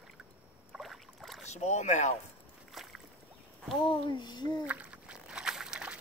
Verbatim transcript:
Smallmouth. Holy shit.